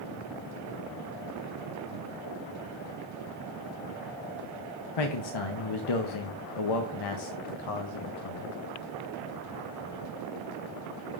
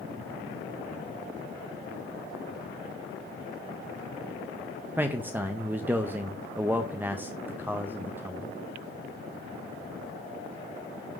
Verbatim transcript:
Frankenstein, who was dozing, awoke and asked the cause of the tumble.